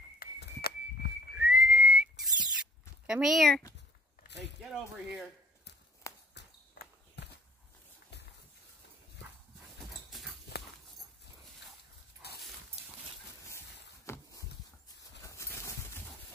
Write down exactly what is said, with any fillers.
Come here. Hey, get over here.